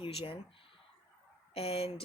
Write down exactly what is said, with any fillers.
confusion. And